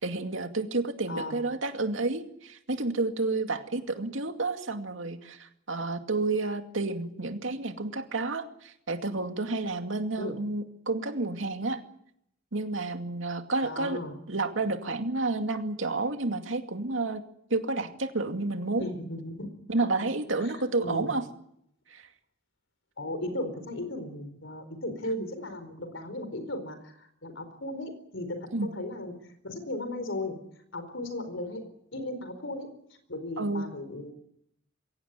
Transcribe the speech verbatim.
Thì hiện giờ tôi chưa có tìm được cái Ờ. đối tác ưng ý. Nói chung tôi tôi vạch ý tưởng trước á, xong rồi ờ, tôi ờ, tìm những cái nhà cung cấp đó. Tại thường tôi hay làm bên ờ, Ừ. cung cấp nguồn hàng á, nhưng mà ờ, có có À. lọc ra được khoảng uh, năm chỗ, nhưng mà thấy cũng ờ, chưa có đạt chất lượng như mình muốn. Nhưng mà bà thấy ý tưởng đó của tôi ổn Ừ. không? Ồ, ý tưởng thật ra ý tưởng ờ, ý tưởng thêu thì rất là độc đáo, nhưng mà cái ý tưởng mà làm áo thun ấy thì thật Ừ. tôi thấy là nó rất nhiều năm nay rồi. Áo thun xong mọi người hay in lên áo thun ấy, bởi vì bà Ừ. phải